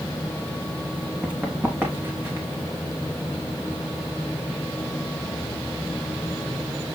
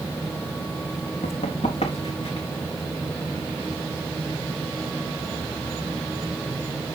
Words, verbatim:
(no speech)